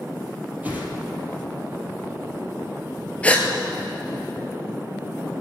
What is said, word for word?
(no speech)